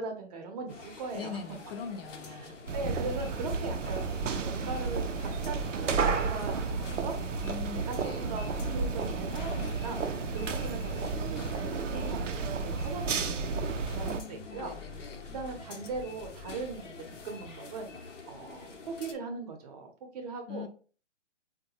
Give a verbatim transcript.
라든가 이런 건 있을 거예요. 네네, 그럼요. 네, 그러면 그렇게 약간 뭔가를 각자 가서 다시 더 긍정적으로 살아보니까 긍정적인 방법도 있고요. 그다음에 반대로 다른 이제 접근 방법은 어, 포기를 하는 거죠. 포기를 하고 음.